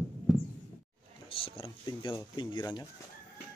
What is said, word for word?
Sekarang tinggal pinggirannya.